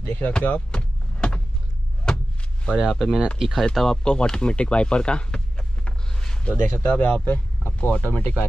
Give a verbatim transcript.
देख सकते हो आप। और यहाँ पे मैंने दिखा देता हूँ आपको ऑटोमेटिक वाइपर का। तो देख सकते हो आप यहाँ पे आपको ऑटोमेटिक